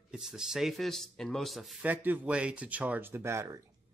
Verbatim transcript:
It's the safest and most effective way to charge the battery.